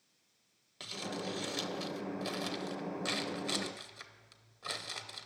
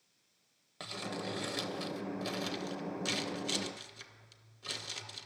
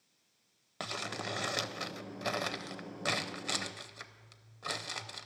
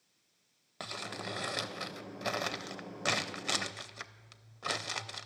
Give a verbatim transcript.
(no speech)